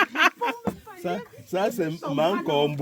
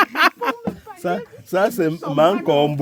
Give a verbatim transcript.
Ça, ça c'est manque